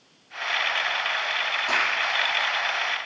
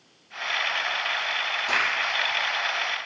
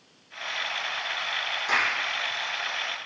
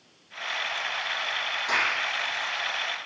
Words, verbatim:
(no speech)